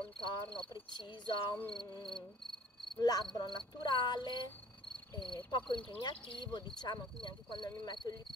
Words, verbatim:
contorno preciso, un labbro naturale, eh, poco impegnativo, diciamo, quindi anche quando mi metto il lip